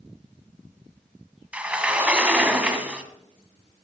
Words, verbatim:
(no speech)